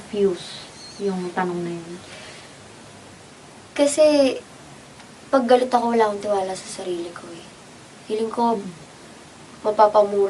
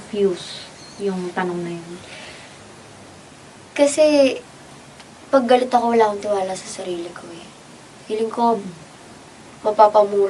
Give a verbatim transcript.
views yung tanong na yun? Kasi, pag galit ako, wala akong tiwala sa sarili ko eh. Feeling ko, mapapamura